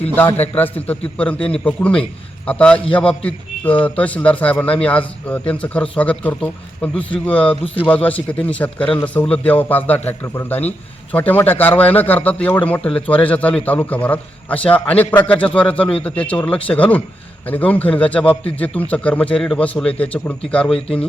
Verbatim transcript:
दहा ट्रॅक्टर असतील तर तिथपर्यंत त्यांनी पकडू नये. आता ह्या बाबतीत तहसीलदार साहेबांना मी आज त्यांचं खरंच स्वागत करतो. पण दुसरी दुसरी बाजू अशी की त्यांनी शेतकऱ्यांना सवलत द्यावं पाच दहा ट्रॅक्टरपर्यंत आणि छोट्या मोठ्या कारवाया न करतात एवढे मोठ्या चोऱ्याच्या चालू आहे तालुकाभरात. अशा अनेक प्रकारच्या चोऱ्या चालू आहे तर त्याच्यावर लक्ष घालून आणि गौण खनिजाच्या बाबतीत जे तुमचं कर्मचारी बसवलं आहे त्याच्याकडून ती कारवाई त्यांनी